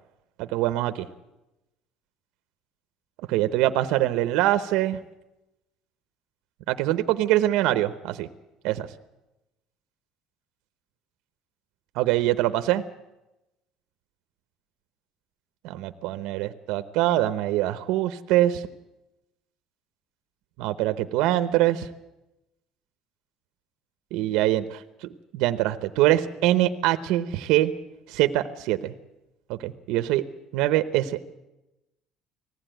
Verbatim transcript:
para que juguemos aquí. Ok, ya te voy a pasar el enlace. Las que son tipo ¿Quién quiere ser millonario? Así, esas. Ok, ya te lo pasé. Dame poner esto acá, dame ir a ajustes. Vamos a esperar a que tú entres. Y ya, ya entraste. Tú eres N H G Z siete. Ok, y yo soy nueve S